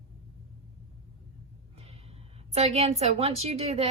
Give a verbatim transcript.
So again, so once you do this,